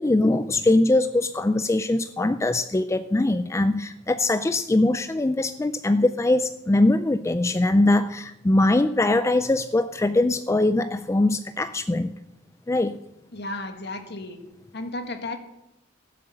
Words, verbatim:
you know, strangers whose conversations haunt us late at night, and that suggests emotional investment amplifies memory retention, and the mind prioritizes what threatens or you know affirms attachment, right? Yeah, exactly. And that attack